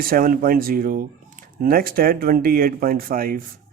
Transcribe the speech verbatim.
seven point zero. Next at twenty-eight point five.